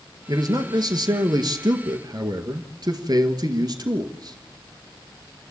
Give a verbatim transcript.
It is not necessarily stupid, however, to fail to use tools.